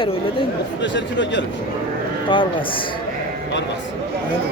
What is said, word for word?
Öyle değil mi? otuz beşer kilo gelir. Kargas. Kargas. Evet.